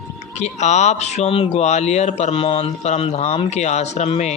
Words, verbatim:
कि आप स्वयं ग्वालियर परमधाम के आश्रम में